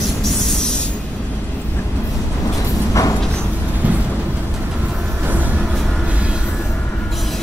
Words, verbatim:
(no speech)